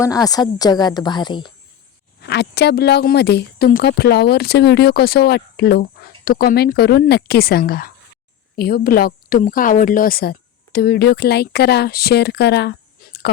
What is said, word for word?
पण असाच जगात भारी। आजच्या ब्लॉगमध्ये तुमका फ्लॉवरचं व्हिडिओ कसं वाटलो तो कमेंट करून नक्की सांगा। ह्यो ब्लॉग तुमका आवडलो असात तर व्हिडिओक लाईक करा, शेअर करा।